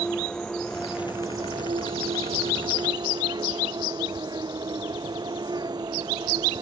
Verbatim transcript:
(no speech)